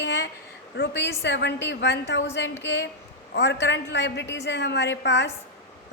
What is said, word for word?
हैं rupees seventy one thousand के। और करंट लाइबिलिटीज़ है हमारे पास